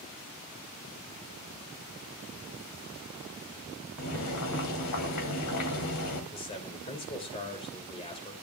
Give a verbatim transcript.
The seven principal stars of the Asper